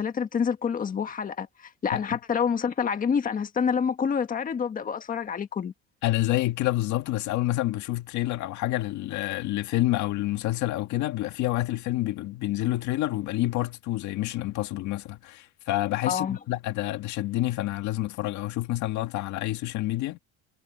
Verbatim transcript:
اللي بتنزل كل اسبوع حلقه. لا انا حتى لو المسلسل عجبني فانا هستنى لما كله يتعرض وابدا بقى اتفرج عليه كله. انا زيك كده بالظبط، بس اول مثلا بشوف تريلر او حاجه لل- لفيلم او للمسلسل او كده، بيبقى في اوقات الفيلم بيبقى بينزل له تريلر ويبقى ليه بارت اتنين زي ميشن امبوسيبل مثلا، فبحس ان اه لا ده ده شدني، فانا لازم اتفرج او اشوف مثلا لقطه على اي سوشيال ميديا